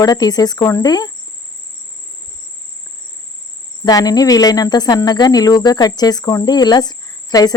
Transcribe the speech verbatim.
కూడా తీసేసుకోండి. దానిని వీలైనంత సన్నగా నిలువుగా కట్ చేసుకోండి. ఇలా స్లైసెస్